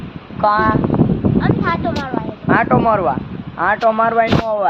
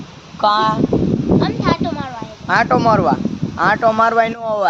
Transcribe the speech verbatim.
કા આમ આટો મારવા આટો મારવા આટો મારવા નો